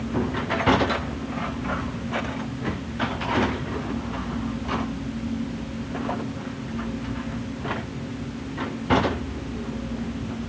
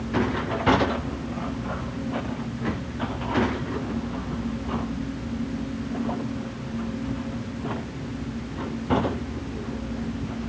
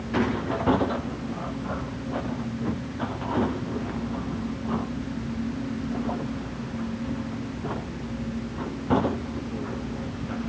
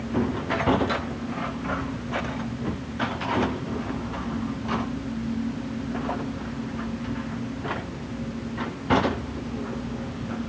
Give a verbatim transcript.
(no speech)